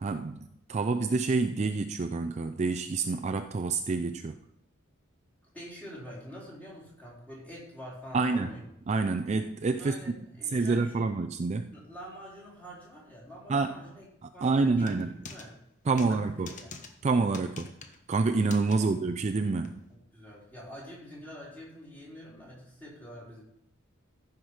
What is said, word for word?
Ha, tava bizde şey diye geçiyor kanka. Değişik ismi. Arap tavası diye geçiyor. Değişiyoruz belki. Nasıl biliyor musun kanka? Böyle et var falan tamam mı? Aynen. Aynen. Et, et ve Böyle e, yani sebzeler şu falan var içinde. l- lahmacunun harcı var ya. Lahmacun Ha, harcını ek- a- falan aynen aynen. döküyorsun değil mi? Tam olarak o. Ya Tam olarak o. Kanka inanılmaz oluyor. Bir şey diyeyim mi? çok güzel. Ya acı bizimkiler acı yapınca yiyemiyorum da acısız yapıyorlar bizim.